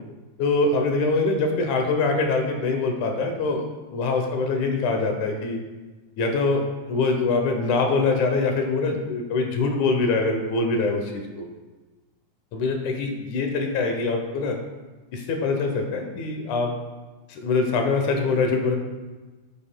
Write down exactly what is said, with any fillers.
तो आपने देखा होगा ना जब कोई आँखों में आँखें डाल के नहीं बोल पाता है, तो वहाँ उसका मतलब ये नहीं कहा जाता है कि या तो वो वहाँ पे ना बोलना चाह रहा है या फिर वो ना कभी झूठ बोल भी रहा है बोल भी रहा है उस चीज़ को। तो मुझे लगता है कि ये तरीका है कि आपको ना इससे पता चल सकता है कि आप स मतलब सामने वाला सच बोल रहा है, झूठ बोल रहा है।